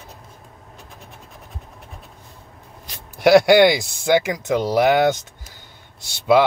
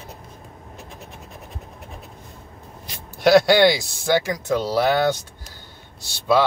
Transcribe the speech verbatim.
Hey, second to last spot.